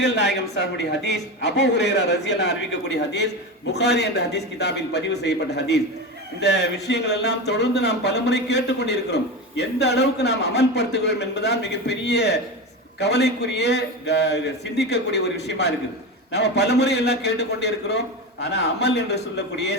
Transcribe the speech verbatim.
நாயகம் சாஹிபுடைய ஹதீஸ், அபூ ஹுரைரா ரலியல்லாஹு அறிவிக்கக்கூடிய ஹதீஸ், புகாரி என்ற ஹதீஸ் கிதாபில் பதிவு செய்யப்பட்ட ஹதீஸ். இந்த விஷயங்கள் எல்லாம் தொடர்ந்து நாம் பலமுறை கேட்டுக்கொண்டிருக்கிறோம். எந்த அளவுக்கு நாம் அமல்படுத்துகிறோம் என்பதுதான் மிகப்பெரிய கவலைக்குரிய சிந்திக்கக்கூடிய ஒரு விஷயமா இருக்கு. நாம பலமுறை எல்லாம் கேட்டுக்கொண்டே இருக்கிறோம். ஆனா அமல் என்று சொல்லக்கூடிய